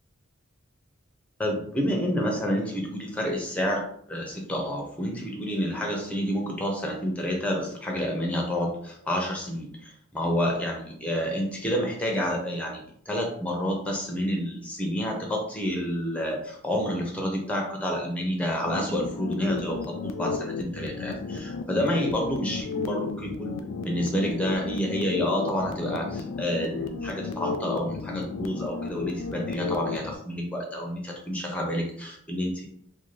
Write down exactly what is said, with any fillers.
طب بما إن مثلًا أنتِ بتقولي فرق السعر آآ ست أضعاف، وأنتِ بتقولي إن الحاجة الصيني دي ممكن تقعد سنتين تلاتة بس الحاجة الألماني هتقعد عشر سنين، ما هو يعني آآ أنتِ كده محتاجة ع يعني تلات مرات بس من الصيني هتغطي العمر الافتراضي بتاع القطع الألماني ده على أسوأ الفروض إن هي هت هتبوظ بعد سنتين تلاتة يعني، فده ما ي برضه مش يكون برضه ممكن يكون بالنسبة لك ده هي، هي هي آه طبعًا هتبقى آآ الحاجة تتعطّل أو إن الحاجة تبوظ أو كده وإن أنتِ تبدّليها طبعًا هي هتاخد منِّك وقت أو إن أنتِ هتكوني شاغلة بالِك بإن أنتِ